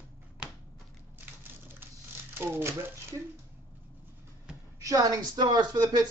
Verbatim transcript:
Ovechkin. Shining stars for the Pittsburgh